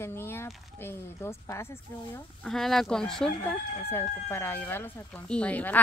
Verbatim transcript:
Tenía eh, dos pases, creo yo. Ajá, la para, consulta. Ajá, o sea, para llevarlos a consulta.